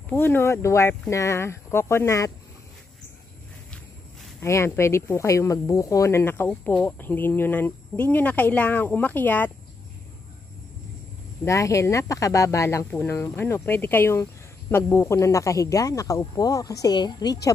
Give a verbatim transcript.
puno, dwarf na coconut. Ayan, pwede po kayong magbuko na nakaupo. Hindi nyo na, hindi nyo na kailangang umakyat. Dahil napakababa lang po ng ano, pwede kayong magbuko na nakahiga, nakaupo. Kasi reachable.